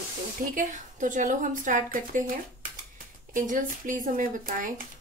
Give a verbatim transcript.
ठीक है, तो चलो हम स्टार्ट करते हैं। एंजल्स प्लीज हमें बताएं